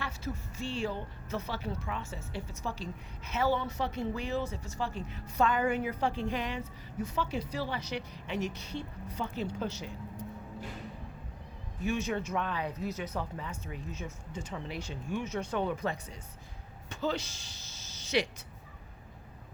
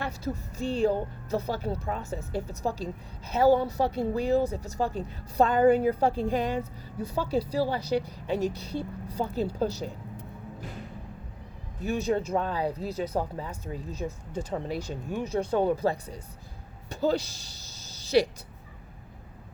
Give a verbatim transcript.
have to feel the fucking process. If it's fucking hell on fucking wheels, if it's fucking fire in your fucking hands, you fucking feel that shit and you keep fucking pushing. Use your drive, use your self-mastery, use your determination, use your solar plexus. Push shit.